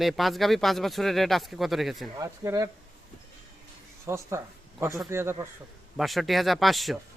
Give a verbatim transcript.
এই পাঁচ গাভী পাঁচ বছরের রেট আজকে কত রেখেছেন? আজকে রেট সস্তা বাষট্টি হাজার পাঁচশো। বাষট্টি হাজার পাঁচশো।